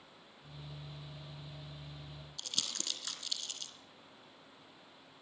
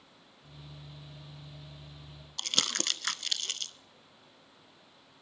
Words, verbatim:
(no speech)